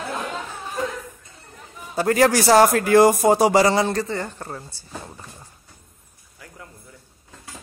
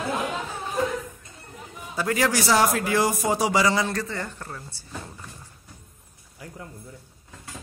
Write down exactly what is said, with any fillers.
Tapi dia bisa video foto barengan gitu ya, keren sih. Ayo kurang mundur ya.